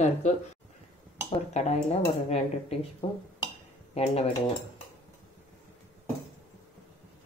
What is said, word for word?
இருக்கு. ஒரு கடாயில் ஒரு ரெண்டு டீஸ்பூன் எண்ணெய் விடுங்க.